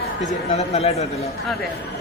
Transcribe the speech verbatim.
നല്ലതായിട്ട് വരത്തില്ലേ? അതെ.